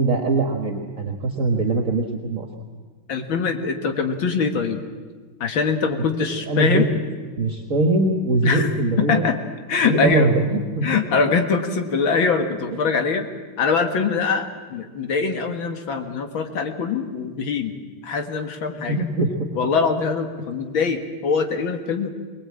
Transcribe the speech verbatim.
ده اقل اعماله، انا قسما بالله ما كملتش الفيلم اصلا. الفيلم انت ما كملتوش ليه طيب؟ عشان انت ما كنتش انا فاهم. زهقت، مش فاهم وزهقت اللي هو ايه الهبل ايوه، ده. انا بجد اقسم بالله، ايوه انا كنت بتفرج عليه. انا بقى الفيلم ده مضايقني قوي ان انا مش فاهمه، ان انا اتفرجت عليه كله وبهيم حاسس ان انا مش فاهم حاجه. والله العظيم انا متضايق. هو تقريبا الفيلم